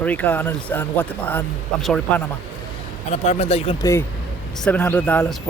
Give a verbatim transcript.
Rica and, and what and I'm sorry, Panama, an apartment that you can pay seven hundred dollars for.